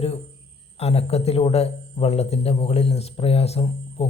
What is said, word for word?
ഒരു അനക്കത്തിലൂടെ വെള്ളത്തിൻ്റെ മുകളിൽ നിഷ്പ്രയാസം